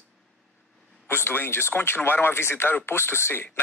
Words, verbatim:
Os duendes continuaram a visitar o posto C.